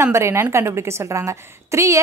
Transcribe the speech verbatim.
Number என்னன்னு கண்டுபிடிக்க சொல்றாங்க. த்ரீ